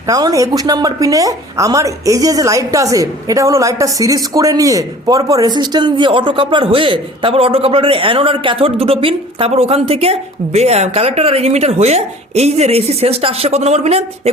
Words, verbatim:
কারণ একুশ নাম্বার পিনে আমার এই যে যে লাইটটা আছে এটা হলো লাইটটা সিরিজ করে নিয়ে পরপর রেসিস্ট্যান্স দিয়ে অটো কাপলার হয়ে তারপর অটো কাপলারের অ্যানোড আর ক্যাথোড দুটো পিন, তারপর ওখান থেকে কালেক্টর আর এমিটার হয়ে এই যে রেসি সেন্সটা আসছে কত নম্বর পিনে